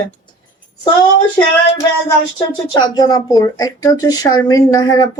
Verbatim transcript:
So share badge আসছে হচ্ছে চারজন আপুর। একটা হচ্ছে শারমিন নাহের আপু,